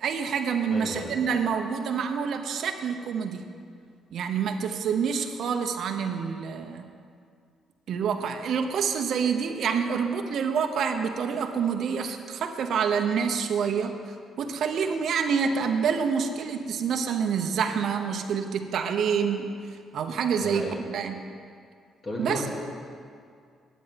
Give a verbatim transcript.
اي حاجه من ايوه مشاكلنا الموجوده معموله بشكل كوميدي، يعني ما تفصلنيش خالص عن الواقع. القصه زي دي يعني اربط لي الواقع بطريقه كوميديه تخفف على الناس شويه وتخليهم يعني يتقبلوا مشكله مثلا الزحمه، مشكله التعليم او حاجه زي ايوه. كده. طب انت بس